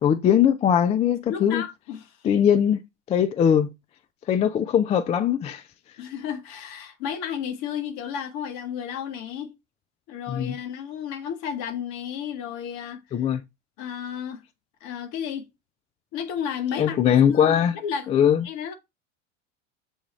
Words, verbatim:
nổi tiếng nước ngoài các cái các Lúc thứ. đó Tuy nhiên thấy ừ, thấy nó cũng không hợp lắm. mấy bài ngày xưa như kiểu là "Không phải dạng người đâu" nè, rồi, Ừm. à, "Nắng nắng ấm xa dần" nè, rồi, à, Đúng rồi. ờ, ờ, cái gì? Nói chung là mấy "Em bài của ngày ngày hôm xưa qua", rất là ừ. hay đó.